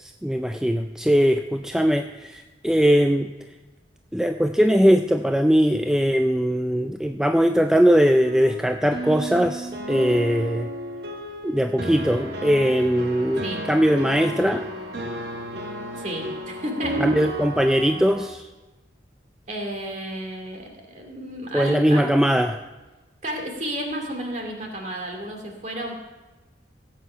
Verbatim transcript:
me imagino. Che, escúchame. eh, la cuestión es esto para mí. eh, eh, vamos a ir tratando de, de descartar cosas eh, de a poquito. Eh, Sí, cambio de maestra, sí. cambio de compañeritos, Eh, o es la al- misma a- camada. ca- sí, es más o menos la misma camada. Algunos se fueron